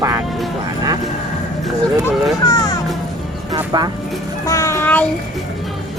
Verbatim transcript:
ปากดีกว่านะหมูเลยหมดเลยอาปะบาย